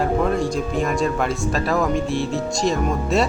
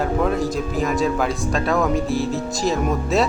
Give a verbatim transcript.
তারপর এই যে পেঁয়াজের বারিস্তাটাও আমি দিয়ে দিচ্ছি এর মধ্যে।